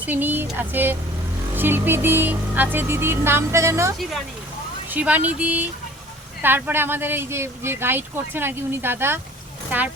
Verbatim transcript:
তিনি আছে, শিল্পীদি আছে, দিদির নামটা যেন শিবানী শিবানী দি, তারপরে আমাদের এই যে যে গাইড করছেন আর কি উনি দাদা, তার